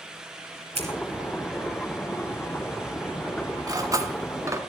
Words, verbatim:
(no speech)